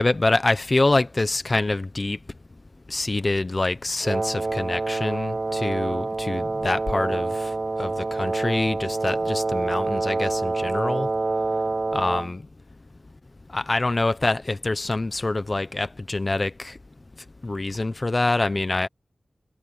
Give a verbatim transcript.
it, but I feel like this kind of deep seated like sense of connection to to that part of of the country, just that just the mountains, I guess, in general. um I, I don't know if that if there's some sort of like epigenetic reason for that. I mean, I